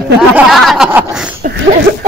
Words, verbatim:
Ayan.